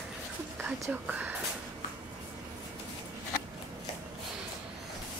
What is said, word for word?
가져가.